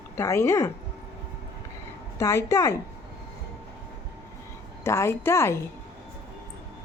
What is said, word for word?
তাই না? তাই তাই তাই তাই